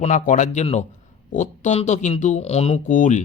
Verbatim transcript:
ব্যবস্থাপনা করার জন্য অত্যন্ত কিন্তু অনুকূল।